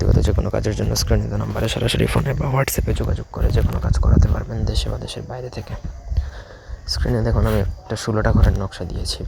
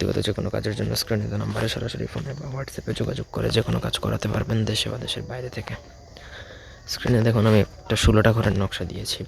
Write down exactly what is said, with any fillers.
ব্যক্তিগত যে কোনো কাজের জন্য স্ক্রিনে দেওয়া নাম্বারে সরাসরি ফোনে বা হোয়াটসঅ্যাপে যোগাযোগ করে যে কোনো কাজ করাতে পারবেন দেশে বা দেশের বাইরে থেকে। স্ক্রিনে দেখুন আমি একটা ষোলোটা ঘরের নকশা দিয়েছি।